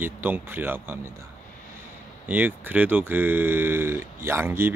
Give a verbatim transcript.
이 똥풀이라고 합니다. 이게 그래도 그 양귀비